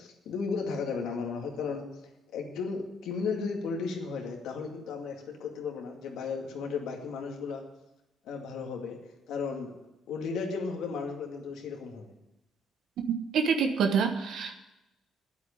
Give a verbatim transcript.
কিন্তু ওইগুলো থাকা যাবে না আমার মনে হয়, কারণ একজন ক্রিমিনাল যদি পলিটিশিয়ান হয়ে যায় তাহলে কিন্তু আমরা এক্সপেক্ট করতে পারবো না যে সমাজের বাকি মানুষগুলা ভালো হবে, কারণ ওর লিডার যেমন হবে মানুষগুলো কিন্তু সেরকম হবে। এটা ঠিক কথা।